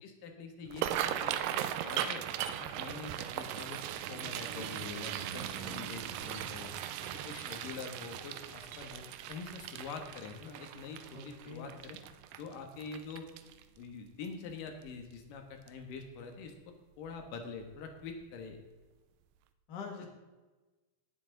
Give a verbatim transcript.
इस टेक्निक से ये कुछ रेगुलर हो, कुछ आस्था हो, कहीं से शुरुआत करें, है ना? एक नई छोटी शुरुआत करें, जो आपके ये जो य दिनचर्या थी, जिसमें आपका टाइम वेस्ट हो रहे थे, इसको थोड़ा बदले, थोड़ा ट्विक करें। हाँ,